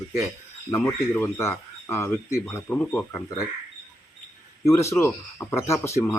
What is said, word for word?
ಅದಕ್ಕೆ ನಮ್ಮೊಟ್ಟಿಗಿರುವಂಥ ವ್ಯಕ್ತಿ ಬಹಳ ಪ್ರಮುಖವಾಗಿ ಕಾಣ್ತಾರೆ. ಇವರ ಹೆಸರು ಪ್ರತಾಪ ಸಿಂಹ